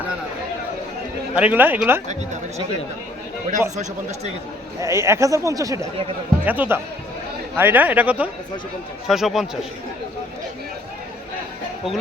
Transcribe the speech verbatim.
আর এগুলা এগুলা এক হাজার পঞ্চাশ এটা এত দাম। আর এটা এটা কত? ছয়শো পঞ্চাশ।